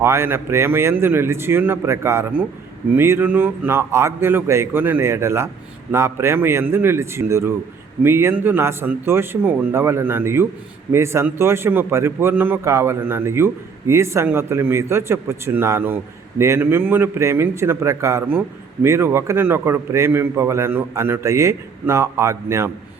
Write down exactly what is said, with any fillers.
ఆయన ప్రేమయందు నిలిచియున్న ప్రకారము మీరును నా ఆజ్ఞలు గైకొనిన ఎడల నా ప్రేమయందు నిలిచిందురు. మీ యందు నా సంతోషము ఉండవలననియు మీ సంతోషము పరిపూర్ణము కావాలననియు ఈ సంగతులు మీతో చెప్పుచున్నాను. నేను మిమ్మును ప్రేమించిన ప్రకారము మీరు ఒకరినొకడు ప్రేమింపవలను అనుటయే నా ఆజ్ఞ.